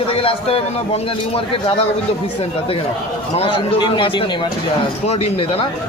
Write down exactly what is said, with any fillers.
থেকে আসতে হবে Bongaon new market Radha Govinda fish centre দেখে না মামা সুন্দর কোনো ডিম নেই তাই না